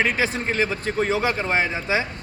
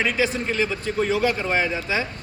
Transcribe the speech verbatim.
Meditation के लिए बच्चे को योगा करवाया जाता है।